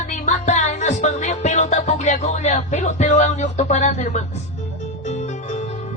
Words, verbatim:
Ni mata, nas pang ni pilota puglia-gulya, pilot tiruang nyuk tuparan, hermanos.